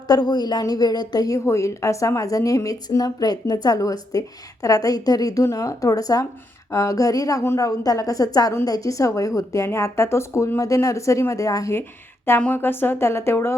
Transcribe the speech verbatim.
तर होईल आणि वेळेतही होईल असा माझा नेहमीच ना प्रयत्न चालू असते. तर आता इथं रिधूनं थोडासा घरी राहून राहून त्याला कसं चारून द्यायची सवय होती आणि आता तो स्कूलमध्ये नर्सरीमध्ये आहे त्यामुळे कसं त्याला तेवढं